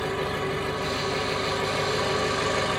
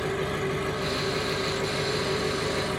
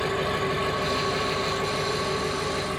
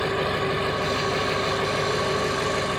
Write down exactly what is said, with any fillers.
(no speech)